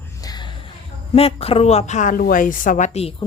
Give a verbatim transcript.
แม่ครัวพารวยสวัสดีคุณ